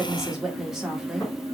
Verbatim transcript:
Missus Whitley softly.